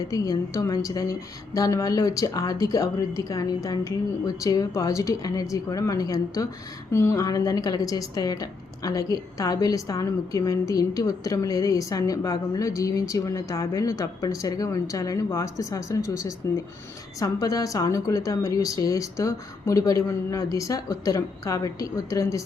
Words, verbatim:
అయితే ఎంతో మంచిదని, దానివల్ల వచ్చే ఆర్థిక అభివృద్ధి కానీ దాంట్లో వచ్చే పాజిటివ్ ఎనర్జీ కూడా మనకి ఎంతో ఆనందాన్ని కలగజేస్తాయట. అలాగే తాబేలు స్థానం ముఖ్యమైనది. ఇంటి ఉత్తరం లేదా ఈశాన్య భాగంలో జీవించి ఉన్న తాబేలును తప్పనిసరిగా ఉంచాలని వాస్తు శాస్త్రం సూచిస్తుంది. సంపద, సానుకూలత మరియు శ్రేయస్సుతో ముడిపడి ఉన్న దిశ ఉత్తరం కాబట్టి ఉత్తరం దిశ